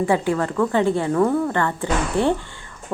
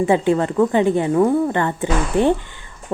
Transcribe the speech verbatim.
Thirty వరకు కడిగాను రాత్రి అయితే.